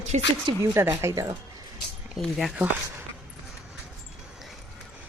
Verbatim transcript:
Three sixty ভিউটা দেখাই দাঁড়ো। এই দেখো